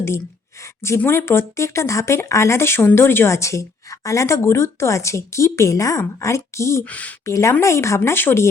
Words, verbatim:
দিন। জীবনের প্রত্যেকটা ধাপের আলাদা সৌন্দর্য আছে, আলাদা গুরুত্ব আছে। কি পেলাম আর কি পেলাম না এই ভাবনা সরিয়ে